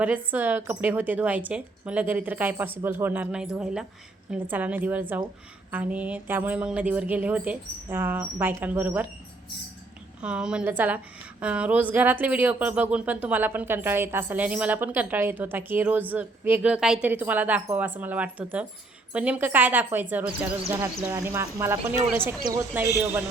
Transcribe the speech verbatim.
बरेच कपडे होते धुवायचे. म्हणलं घरी तर काय पॉसिबल होणार नाही धुवायला. म्हणलं चला नदीवर जाऊ आणि त्यामुळे मग नदीवर गेले होते बायकांबरोबर. म्हणलं चला रोज घरातले व्हिडिओ पण बघून पण तुम्हाला पण कंटाळा येत असेल आणि मला पण कंटाळा येत होता की रोज वेगळं काहीतरी तुम्हाला दाखवावं असं मला वाटत होतं. पण नेमकं काय दाखवायचं रोजच्या रोज घरातलं आणि मा मला पण एवढं शक्य होत नाही व्हिडिओ बनवणं.